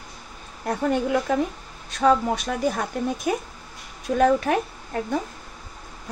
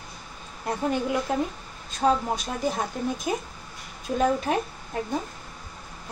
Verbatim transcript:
এখন এগুলোকে আমি সব মশলা দিয়ে হাতে মেখে চুলায় উঠাই একদম